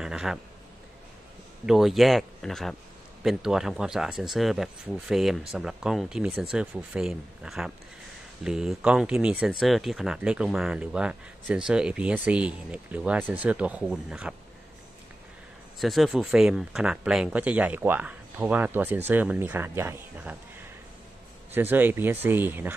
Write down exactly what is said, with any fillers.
นะครับโดยแยกนะครับเป็นตัวทำความสะอาดเซ็นเซอร์แบบ full frame สำหรับกล้องที่มีเซ็นเซอร์ full frame นะครับหรือกล้องที่มีเซ็นเซอร์ที่ขนาดเล็กลงมาหรือว่าเซ็นเซอร์ เอ พี เอส ซี หรือว่าเซ็นเซอร์ตัวคูณนะครับเซ็นเซอร์ full frame ขนาดแปลงก็จะใหญ่กว่าเพราะว่าตัวเซ็นเซอร์มันมีขนาดใหญ่นะครับเซ็นเซอร์ เอ พี เอส ซี นะครับ